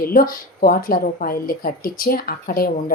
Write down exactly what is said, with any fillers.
ఇల్లు కోట్ల రూపాయలది కట్టించి అక్కడే ఉండడం